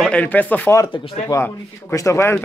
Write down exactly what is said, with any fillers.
È il pezzo forte questo qua. Questo qua è il